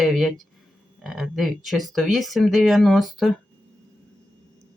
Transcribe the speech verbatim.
дев'ять чи сто вісім дев'яносто.